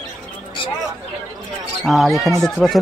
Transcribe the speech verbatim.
আর এখানে দেখতে পাচ্ছেন